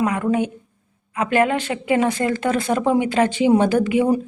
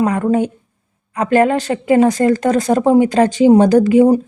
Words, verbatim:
मारू नये. आपल्याला शक्य नसेल तर सर्पमित्राची मदत घेऊन